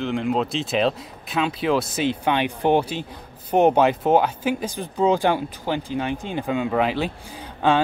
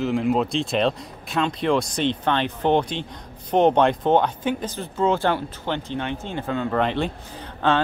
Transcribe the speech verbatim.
them in more detail. Campure C five forty four by four. I think this was brought out in twenty nineteen, if I remember rightly.